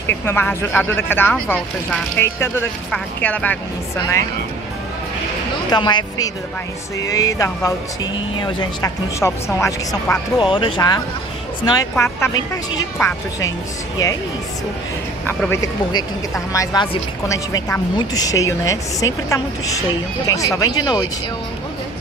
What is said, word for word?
Fiquei com meu marra, a Duda quer dar uma volta já. Eita, Duda, que faz aquela bagunça, né? Então é frio, Duda, vai ir dar uma voltinha. Hoje a gente tá aqui no shopping, são, acho que são quatro horas já. Se não é quatro, tá bem pertinho de quatro, gente. E é isso. Aproveita que o Burger King tava mais vazio, porque quando a gente vem tá muito cheio, né? Sempre tá muito cheio, porque a gente só vem de noite.